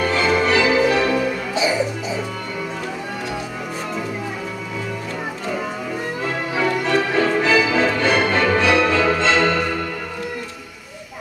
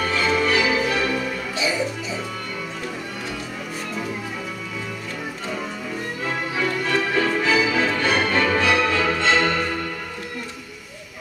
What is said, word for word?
(no speech)